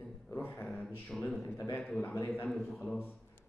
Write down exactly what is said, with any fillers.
روح للشغلانه، انت بعت والعمليه اتعملت وخلاص.